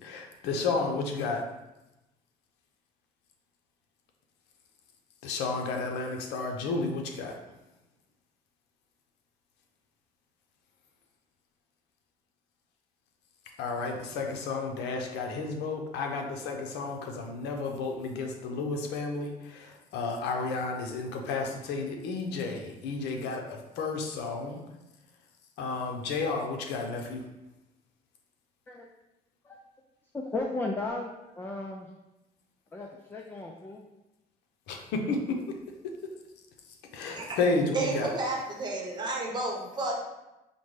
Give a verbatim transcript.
Deshaun, what you got? Deshaun got Atlantic Star. Julie, what you got? All right, the second song, Dash got his vote. I got the second song because I'm never voting against the Lewis family. Uh, Ariane is incapacitated. E J, E J got the first song. Um, J R, what you got, nephew? The first one, dog. Um, I got the second one, fool. Paige, what you got? Incapacitated. I ain't voting. Fuck.